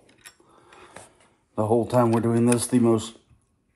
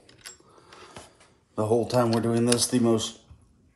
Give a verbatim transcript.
The whole time we're doing this, the most